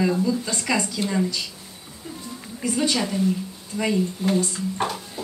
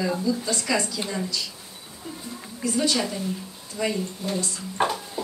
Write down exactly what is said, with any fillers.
Будто сказки на ночь. И звучат они твоим голосом.